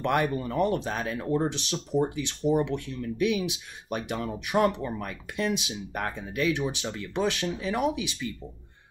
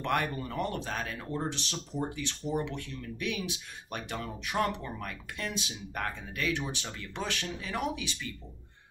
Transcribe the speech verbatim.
Bible and all of that in order to support these horrible human beings like Donald Trump or Mike Pence and back in the day George W. Bush and, and all these people.